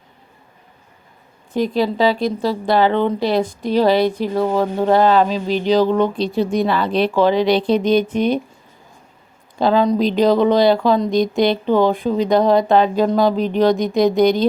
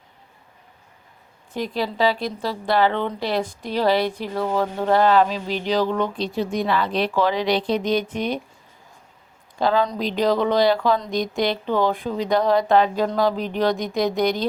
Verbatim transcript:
চিকেনটা কিন্তু দারুণ টেস্টি হয়েছিল বন্ধুরা। আমি ভিডিওগুলো কিছুদিন আগে করে রেখে দিয়েছি, কারণ ভিডিওগুলো এখন দিতে একটু অসুবিধা হয়, তার জন্য ভিডিও দিতে দেরি